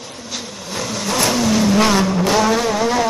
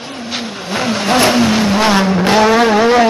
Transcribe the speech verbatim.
(no speech)